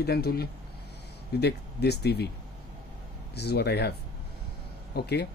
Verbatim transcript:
and tool you take this T V. This is what I have. Okay,